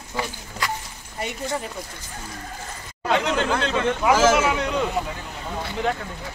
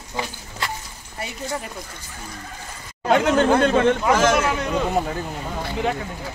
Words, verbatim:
అవి కూడా రేపు వచ్చేస్తాం.